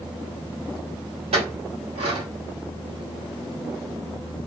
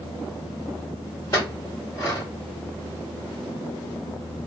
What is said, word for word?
(no speech)